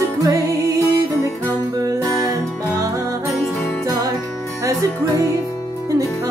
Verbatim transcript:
grave in the Cumberland mines, dark as a grave in the